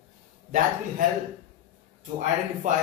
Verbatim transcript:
that will help to identify